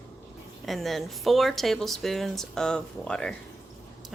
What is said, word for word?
and then four tablespoons of water.